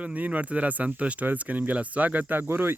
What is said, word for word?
ನೀವು ನೋಡ್ತಿದ್ದೀರಾ ಸಂತೋಷ್ ಟ್ವೆಲ್ಸ್ಗೆ ನಿಮಗೆಲ್ಲ ಸ್ವಾಗತ. ಗುರು